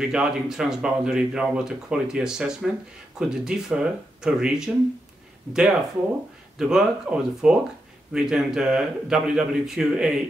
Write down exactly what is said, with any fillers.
regarding transboundary groundwater quality assessment could differ per region. Therefore, the work of the F O G within the W W Q A